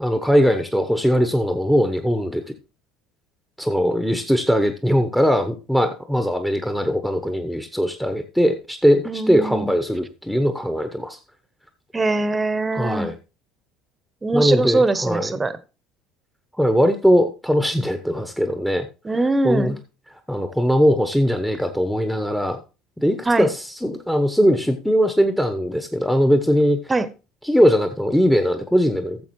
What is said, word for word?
あの、海外の人が欲しがりそうなものを日本でて、その輸出してあげて、日本から、まあ、まずアメリカなり他の国に輸出をしてあげて、して、うして販売ん。をするっていうのを考えてます。へはえ。い。面なの白そうで、ですね、はい。それ。はい、割と楽しんでやってますけどね。こうん。ん、あの、こんなもん欲しいんじゃねえかと思いながら、で、いくつはい。かす、あの、すぐに出品はしてみたんですけど、あの別にはい。企業じゃなくても eBay なんて個人でも